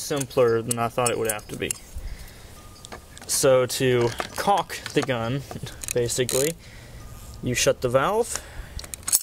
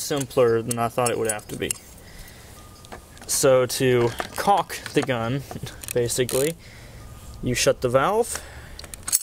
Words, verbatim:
simpler than I thought it would have to be. So to caulk the gun, basically, you shut the valve,